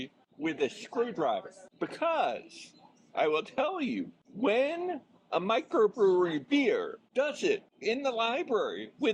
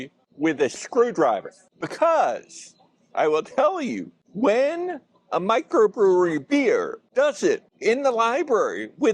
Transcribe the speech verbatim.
with a screwdriver, because I will tell you, when a microbrewery beer does it in the library with